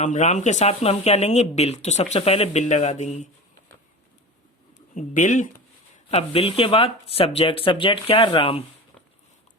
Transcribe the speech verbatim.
राम राम के साथ में हम क्या लेंगे, बिल। तो सबसे पहले बिल लगा देंगे, बिल। अब बिल के बाद सब्जेक्ट, सब्जेक्ट क्या है, राम।